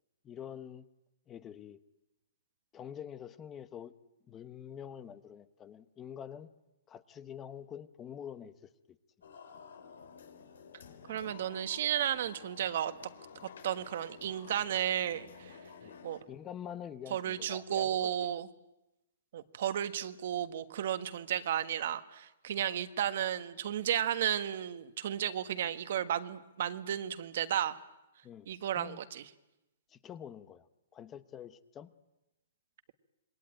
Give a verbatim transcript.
이런 애들이 경쟁에서 승리해서 문명을 만들어냈다면 인간은 가축이나 혹은 동물원에 있을 수도 있지. 그러면 너는 신이라는 존재가 어떤, 어떤 그런 인간을 뭐 인간만을 위한 벌을 주고 뭐 벌을 주고 뭐 그런 존재가 아니라 그냥 일단은 존재하는 존재고 그냥 이걸 만, 만든 존재다. 음, 이거란 거지. 지켜보는 거야. 관찰자의 시점?